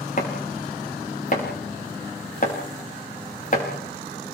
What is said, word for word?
(no speech)